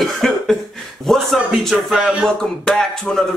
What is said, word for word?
What's up, Beecher fam? Welcome back to another